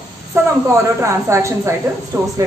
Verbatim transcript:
so നമുക്ക് ഓരോ transactions ആയിട്ട് സ്റ്റോഴ്സിൽ